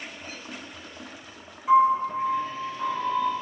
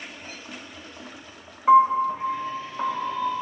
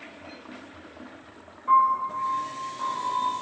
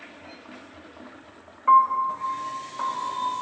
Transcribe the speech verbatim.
(no speech)